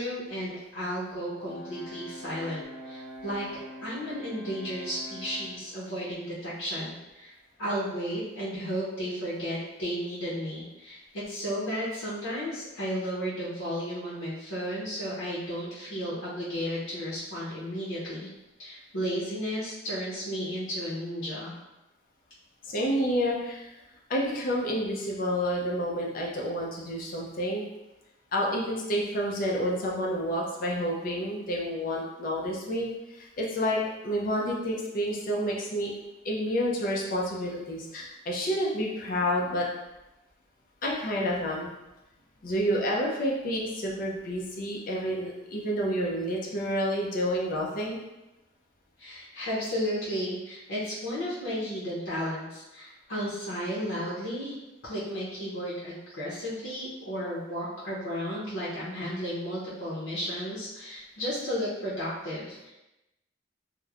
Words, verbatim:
room and I'll go completely silent, like I'm an endangered species avoiding detection. I'll wait and hope they forget they needed me. It's so bad sometimes. I lower the volume on my phone so I don't feel obligated to respond immediately. Laziness turns me into a ninja. Same here. I become invisible uh, the moment I don't want to do something. I'll even stay frozen when someone walks by hoping they won't notice me. It's like my body thinks being still makes me immune to responsibilities. I shouldn't be proud, but I kind of am. Do you ever fake being super busy even, even though you're literally doing nothing? Absolutely. It's one of my hidden talents. I'll sigh loudly, click my keyboard aggressively, or walk around like I'm handling multiple missions just to look productive.